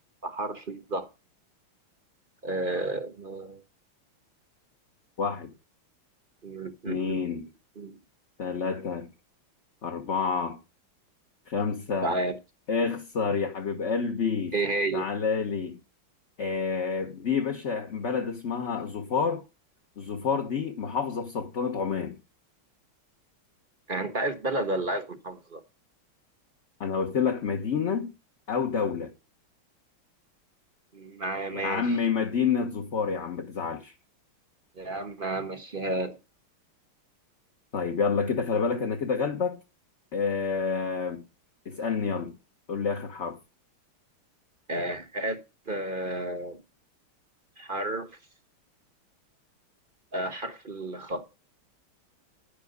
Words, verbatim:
بحرف الظهر. آه واحد اثنين ثلاثة أربعة خمسة. تعال اخسر يا حبيب قلبي. ايه هي؟ تعالى لي. آه دي يا باشا بلد اسمها ظفار. ظفار دي محافظة في سلطنة عمان. يعني انت عايز بلد ولا عايز محافظة؟ أنا قلت لك مدينة أو دولة. ما يا عم ماشي مدينة ظفار يا عم ما تزعلش. يا عم مشيها لك. طيب يلا كده خلي بالك أنا كده غلبك. آه اسألني يلا. قول لي آخر حرف. آه، هات آه، حرف آه، حرف الخاء.